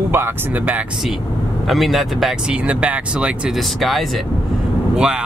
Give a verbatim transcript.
box in the back seat. I mean, not the back seat, in the back, so like to disguise it. Wow.